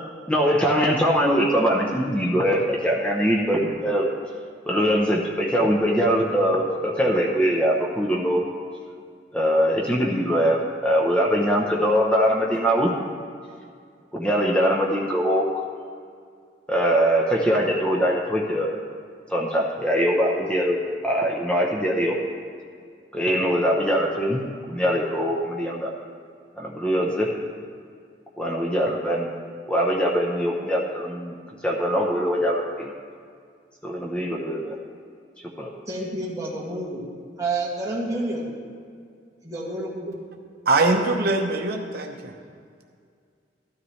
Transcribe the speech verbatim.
No, time time with Babana, you go ahead, I can't eat, but we said, I shall we tell a colleague, we have a good no. It should be where we have a young door, the Armading out. We nearly the Armading go. Kakia to die Twitter. Sonsa, ya yoga, you know, I think they're you. Okay, no, that we are a twin, nearly go, Medianga, and a blue exit. When we are when. Why we have a new Japan, we have a so in the way, super. Thank you, Babu. Garam Junior, I am to blame you, thank you.